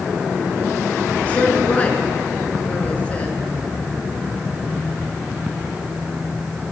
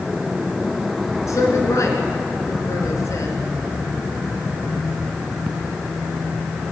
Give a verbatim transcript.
Sure, you're right.